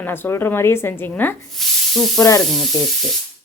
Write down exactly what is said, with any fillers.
நான் சொல்கிற மாதிரியே செஞ்சிங்கன்னா சூப்பராக இருக்குங்க டேஸ்ட்டு.